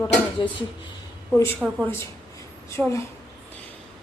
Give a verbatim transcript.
ওটা মেজেছি, পরিষ্কার করেছি। চলো